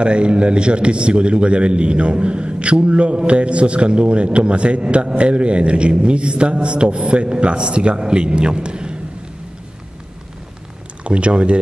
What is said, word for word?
Il liceo artistico De Luca di Avellino, Ciullo, terzo Scandone Tommasetta, Every Energy, mista, stoffe, plastica, legno. Cominciamo a vedere